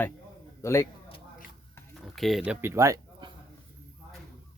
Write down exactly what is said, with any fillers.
ตัวเล็กโอเคเดี๋ยวปิดไว้